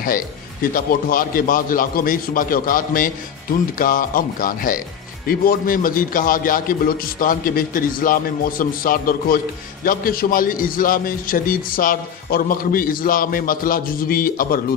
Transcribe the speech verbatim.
है। सीतापुर के बाद इलाकों में सुबह के औकात में धुंध का अमकान है। रिपोर्ट में मजीद कहा गया कि बलूचिस्तान के बेहतरी इजला में मौसम सर्द और खुश्क, जबकि शुमाली इजला में शदीद सर्द और मगरबी इजला में मतला जुज़वी अबरलूद